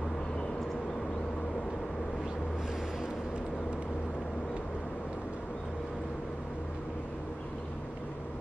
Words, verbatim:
(no speech)